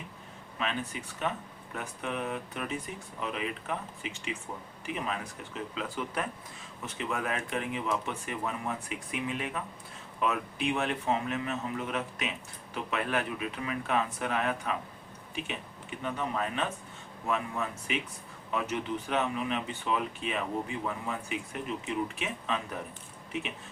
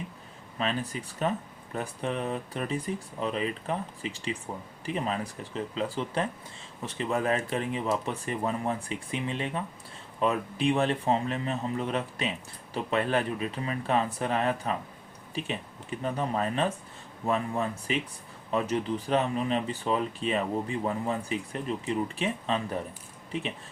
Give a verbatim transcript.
Minus six का plus thirty six और eight का सिक्सटी फोर, ठीक है, माइनस का स्क्वायर प्लस होता है। उसके बाद ऐड करेंगे वापस से वन वन सिक्स ही मिलेगा। और डी वाले फॉर्मूले में हम लोग रखते हैं तो पहला जो डिटरमिनेंट का आंसर आया था, ठीक है, वो कितना था माइनस वन वन सिक्स, और जो दूसरा हम लोगों ने अभी सॉल्व किया वो भी वन वन सिक्स है जो कि रूट के अंदर है, ठीक है।